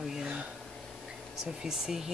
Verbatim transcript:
Oh yeah. So if you see here,